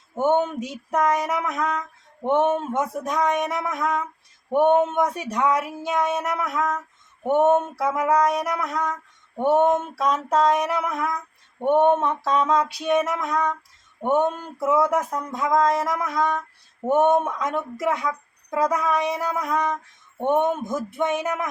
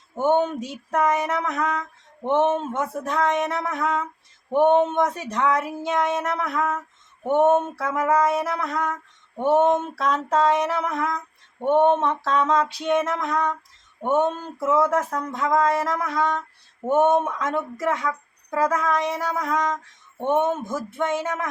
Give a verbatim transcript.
ఓం దీప్తాయ నమః. ఓం వసుధాయ నమః. ఓం వసిధారిణ్యాయ నమః. ఓం కమలాయ నమః. ఓం కాంతాయ నమః. ఓం కామాక్ష్యే నమః. ఓం క్రోధ సంభవాయ నమః. ఓం అనుగ్రహప్రదాయ నమః. ఓం భుజ్వై నమః.